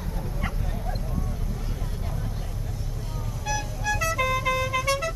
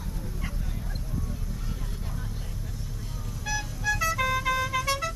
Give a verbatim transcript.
(no speech)